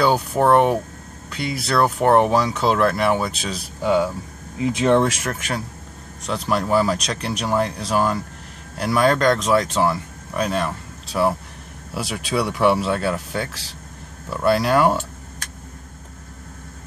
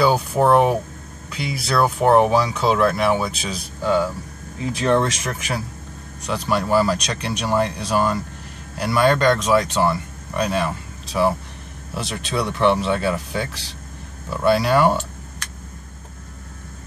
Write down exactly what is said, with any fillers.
P zero four oh one code right now, which is um, E G R restriction. So that's my why my check engine light is on, and my airbag's light's on right now. So those are two other problems I gotta fix. But right now,